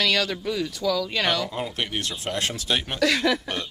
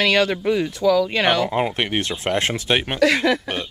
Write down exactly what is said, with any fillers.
any other boots. Well, you know. I don't, I don't think these are fashion statements, but